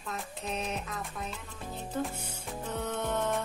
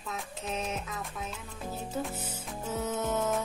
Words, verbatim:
pakai apa ya namanya itu uh,